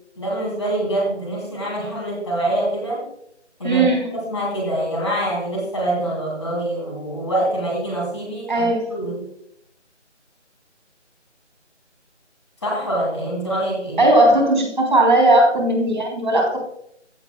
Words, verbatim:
ده بالنسبة لي بجد نفسي نعمل حملة توعية كده، إن مفيش امم. حاجة اسمها كده يا جماعة، يعني لسه بدري والله، ووقت ما ييجي نصيبي ايوه. هاخده. صح والّا إيه؟ أنتِ رأيِك إيه؟ ايوه، اصل انت مش هتخاف عليا اكتر مني يعني، ولا اكتر